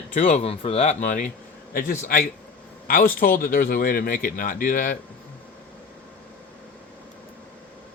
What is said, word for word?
two of them for that money. It just, I, I was told that there was a way to make it not do that.